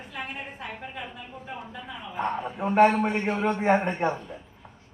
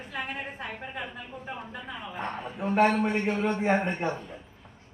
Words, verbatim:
അതൊക്കെ ഉണ്ടായാലും വലിയ ഗൗരവത്തിൽ ഞാൻ എടുക്കാറില്ല.